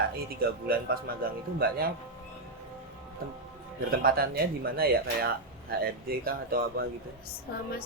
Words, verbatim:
Ini tiga bulan pas magang itu mbaknya tem- bertempatannya di mana ya, kayak H R D kah atau apa gitu? Selama